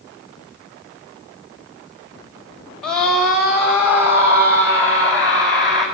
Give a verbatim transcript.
(no speech)